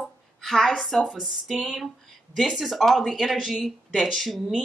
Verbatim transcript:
high self-esteem. This is all the energy that you need.